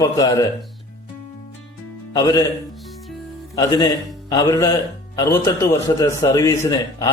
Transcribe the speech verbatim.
ക്കാര് അവര് അതിനെ അവരുടെ അറുപത്തെട്ട് വർഷത്തെ സർവീസിനെ